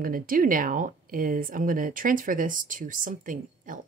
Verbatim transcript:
I'm going to do now is I'm going to transfer this to something else.